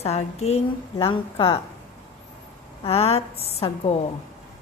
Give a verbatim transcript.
saging langka, at sago.